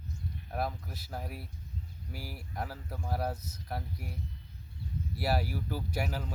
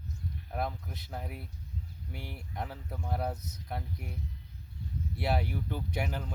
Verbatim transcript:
रामकृष्ण हरी. मी अनंत महाराज कांडके या YouTube channel